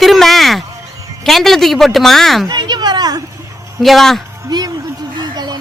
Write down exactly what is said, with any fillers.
திரும்ப கிணத்துல தூக்கி போட்டுமா? இங்க வா.